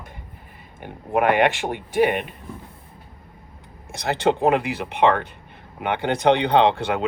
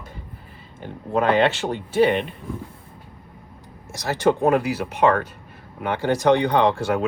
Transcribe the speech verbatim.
And what I actually did is I took one of these apart. I'm not going to tell you how because I would